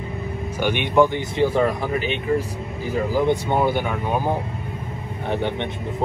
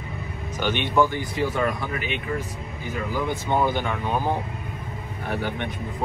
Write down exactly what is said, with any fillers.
So these both of these fields are one hundred acres. These are a little bit smaller than our normal. As I've mentioned before,